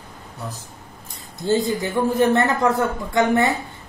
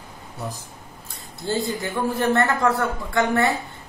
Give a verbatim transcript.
बस यही देखो मुझे, मैं ना परसों कल मैं